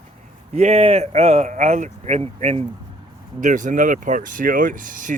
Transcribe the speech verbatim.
Yeah, uh, I, and and there's another part. She always, she